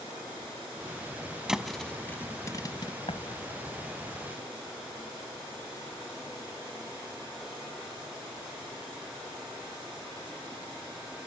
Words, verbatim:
(no speech)